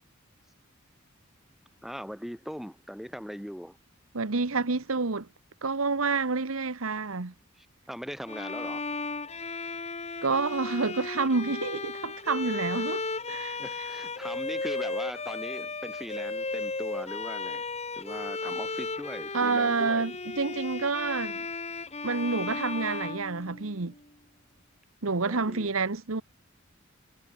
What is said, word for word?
อ้าวสวัสดีตุ้มตอนนี้ทำอะไรอยู่สวัสดีค่ะพี่สูตรก็ว่างๆเรื่อยๆค่ะอ้าวไม่ได้ทำงานแล้วเหรอ ก็ก็ทำพี่ทำทำอยู่แล้ว ทำนี่คือแบบว่าตอนนี้เป็นฟรีแลนซ์เต็มตัวหรือว่าไงหรือว่าทำออฟฟิศด้วยเอ่อฟรีแลนซ์ด้วยจริงๆก็มันหนูก็ทำงานหลายอย่างอะค่ะพี่หนูก็ทำฟรีอืมแลนซ์ด้วย